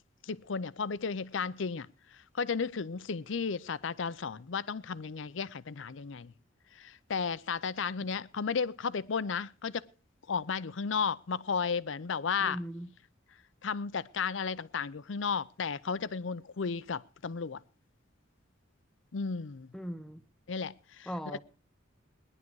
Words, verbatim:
สิบคนเนี่ยพอไปเจอเหตุการณ์จริงอ่ะก็จะนึกถึงสิ่งที่ศาสตราจารย์สอนว่าต้องทำยังไงแก้ไขปัญหายังไงแต่ศาสตราจารย์คนนี้เขาไม่ได้เข้าไปปล้นนะเขาจะออกมาอยู่ข้างนอกมาคอยเหมือนแบบว่าทำจัดการอะไรต่างๆอยู่ข้างนอกแต่เขาจะเป็นคนคุยกับตำรวจอืมอืมนี่แหละ